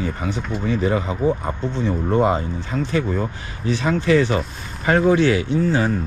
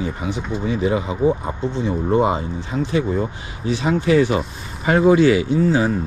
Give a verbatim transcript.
방석 부분이 내려가고 앞부분이 올라와 있는 상태고요. 이 상태에서 팔걸이에 있는